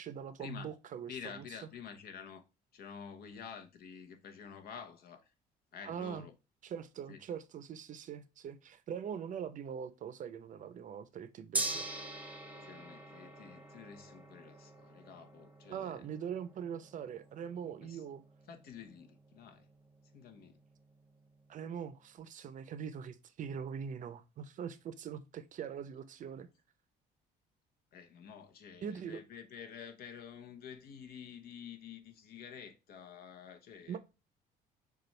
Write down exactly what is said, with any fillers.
esce dalla tua Prima, bocca questa prima, prima- voce. prima c'erano c'erano quegli altri che facevano pausa, magari Ah, loro. certo, Sì. certo, sì, sì, sì, sì. Remo, non è la prima volta, lo sai che non è la prima volta che ti becco. Secondo me ti, ti dovresti un po' rilassare, capo. Cioè, Ah, mi te- dovrei un po' rilassare. Remo, ma s- io... fatti due tiri, dai, senta a me. Remo, forse non hai capito che ti rovino. Forse non ti è chiara la situazione. Eh, ma no, Io cioè, ti per, ro- per- per- per un due tiri di, di, di sigaretta, Ma cioè,